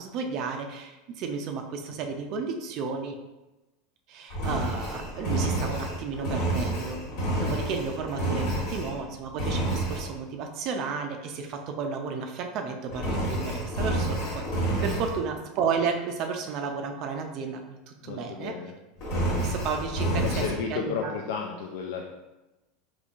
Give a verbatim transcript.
svogliare, insieme insomma a questa serie di condizioni, uhm, lui si stava un attimino perdendo. Dopodiché il mio formatore continuò, insomma poi fece un discorso motivazionale e si è fatto poi un lavoro in affiancamento per riprendere questa persona. Poi, per fortuna, spoiler, questa persona lavora ancora in azienda, quindi tutto Molto bene. bene. Questo fa ogni Ti circa è sei sette servito anni fa. proprio tanto quella